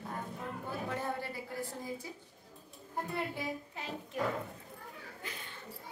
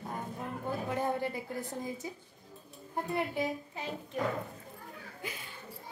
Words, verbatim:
बहुत बढ़िया भाव डेकोरेशन है। Happy birthday. Thank you.